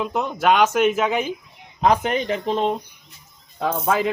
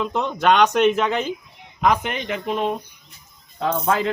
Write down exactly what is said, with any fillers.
তো যা আছে এই জায়গায় আছে, এটার কোনো বাইরে